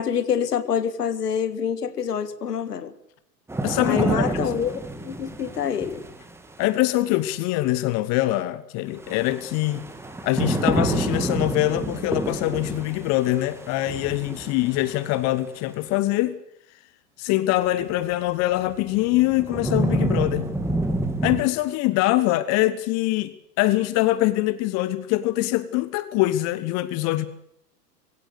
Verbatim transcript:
de que ele só pode fazer vinte episódios por novela. Sabe aí matam ele e ressuscita ele. A impressão que eu tinha nessa novela, Kelly, era que a gente estava assistindo essa novela porque ela passava antes do Big Brother, né? Aí a gente já tinha acabado o que tinha para fazer, sentava ali para ver a novela rapidinho e começava o Big Brother. A impressão que me dava é que a gente estava perdendo episódio, porque acontecia tanta coisa de um episódio